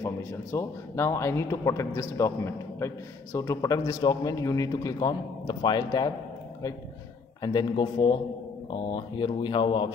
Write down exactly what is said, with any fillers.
information. So now I need to protect this document, right? So to protect this document, you need to click on the file tab, right, and then go for uh, here we have option